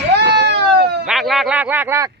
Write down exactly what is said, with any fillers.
ลากลากลากลากลาก